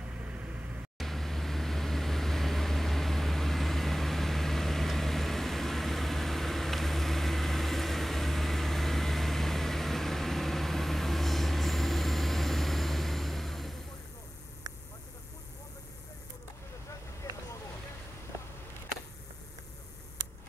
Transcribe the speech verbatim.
(no speech)